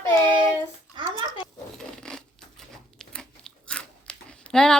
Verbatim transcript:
Raihan